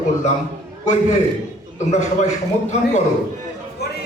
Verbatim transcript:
বললাম কই হে তোমরা সবাই সমর্থন করো।